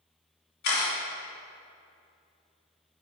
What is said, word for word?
(no speech)